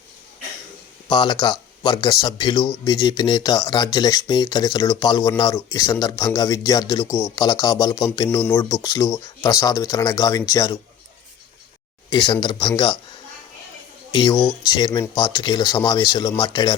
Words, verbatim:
పాలక వర్గ సభ్యులు, బీజేపీ నేత రాజ్యలక్ష్మి తదితరులు పాల్గొన్నారు. ఈ సందర్భంగా విద్యార్థులకు పలక, బలపం, పెన్ను, నోట్బుక్స్లు ప్రసాద వితరణ గావించారు. ఈ సందర్భంగా ఈఓ చైర్మన్ పాత్రికేయుల సమావేశంలో మాట్లాడారు.